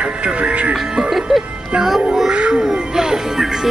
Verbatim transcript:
Activity mode. Your shoes will be